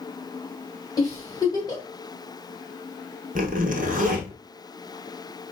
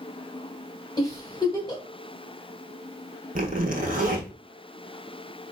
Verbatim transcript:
(no speech)